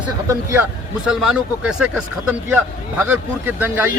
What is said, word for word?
खत्म किया, मुसलमानों को कैसे कैसे खत्म किया, भागलपुर के दंगाइयों